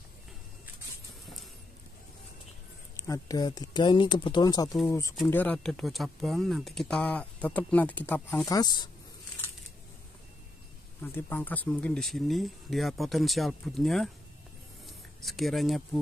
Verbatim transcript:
Ada tiga, ini kebetulan satu sekunder ada dua cabang. Nanti kita tetap nanti kita pangkas. Nanti pangkas mungkin di sini, lihat potensial bootnya. Sekiranya boot